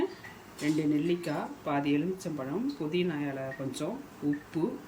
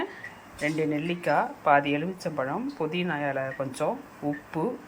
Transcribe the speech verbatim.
ரெண்டு நெல்லிக்காய், பாதி எலுமிச்சம்பழம், புதினா இலை கொஞ்சம், உப்பு,